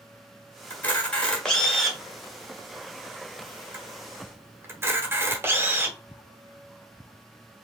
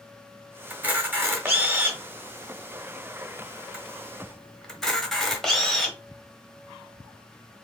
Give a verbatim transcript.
(no speech)